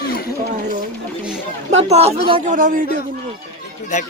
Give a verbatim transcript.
मैं पास में जाके बना वीडियो तुमको